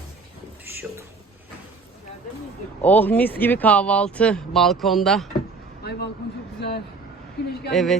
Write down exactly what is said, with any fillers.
Düşüyordum. Oh mis gibi kahvaltı balkonda. Ay balkon çok güzel. Güneş geldi. Evet.